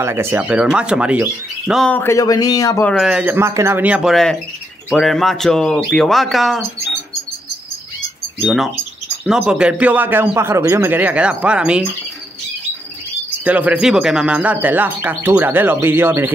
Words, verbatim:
la que sea, pero el macho amarillo. No, que yo venía por... Eh, más que nada venía por el, por el macho pío vaca. Digo, no. No, porque el pío vaca es un pájaro que yo me quería quedar para mí. Te lo ofrecí porque me mandaste las capturas de los vídeos.